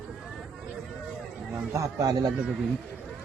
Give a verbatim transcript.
आमचा हात पाय आलेला बघून